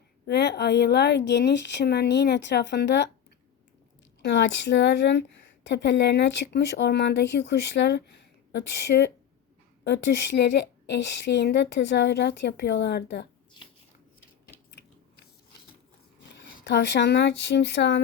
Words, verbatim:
ve ayılar geniş çimenliğin etrafında ağaçların tepelerine çıkmış, ormandaki kuşlar ötüşü, ötüşleri eşliğinde tezahürat yapıyorlardı. Tavşanlar çim sahanı